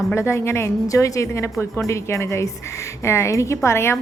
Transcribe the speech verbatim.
നമ്മളിത് ഇങ്ങനെ എൻജോയ് ചെയ്ത് ഇങ്ങനെ പോയിക്കൊണ്ടിരിക്കുകയാണ് ഗൈസ്. എനിക്ക് പറയാൻ